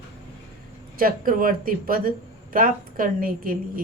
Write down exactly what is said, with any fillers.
चक्रवर्ती पद प्राप्त करने के लिए